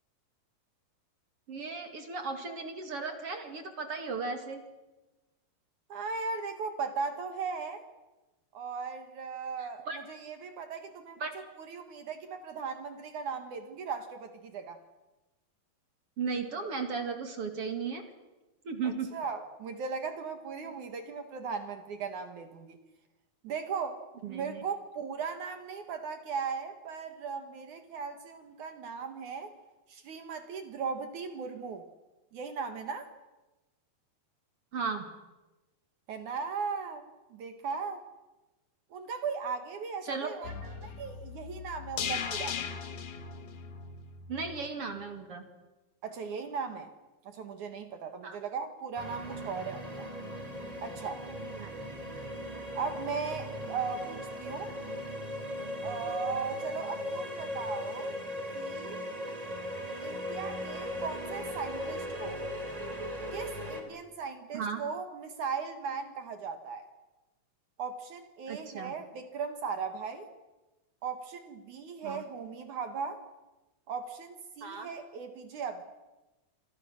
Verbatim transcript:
ये इसमें ऑप्शन देने की जरूरत है, ये तो पता ही होगा ऐसे। हाँ यार देखो, पता तो है। और अ, बट मुझे ये भी पता है कि तुम्हें बट मुझसे पूरी उम्मीद है कि मैं प्रधानमंत्री का नाम ले दूंगी राष्ट्रपति की जगह। नहीं, तो मैंने तो ऐसा कुछ सोचा ही नहीं है। अच्छा, मुझे लगा तुम्हें पूरी उम्मीद है कि मैं प्रधानमंत्री का नाम ले दूंगी। देखो, नहीं मेरे को नहीं। पूरा नाम नहीं पता क्या है, पर अ, मेरे ख्याल से उनका नाम है श्रीमती द्रौपदी मुर्मू। यही नाम है ना? हाँ। है ना? देखा, उनका कोई आगे भी ऐसा चलो। कोई और नाम है कि यही नाम है उनका पूरा? नहीं, यही नाम है उनका। अच्छा, यही नाम है। अच्छा, मुझे नहीं पता था, मुझे हाँ। लगा पूरा नाम कुछ और है उनका। अच्छा, अब मैं अ, पूछती हूँ। अ, चलो, अब तुम बताओ कि इंडिया के कौन से साइंटिस्ट को, किस इंडियन साइंटिस्ट को हाँ। मिसाइल मैन कहा जाता है? ऑप्शन ए अच्छा। है विक्रम साराभाई। ऑप्शन बी है हाँ। होमी भाभा। ऑप्शन सी है हाँ। एपीजे अब्दुल